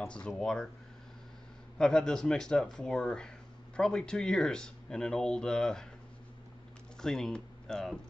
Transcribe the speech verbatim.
ounces of water. I've had this mixed up for probably two years in an old uh, cleaning uh,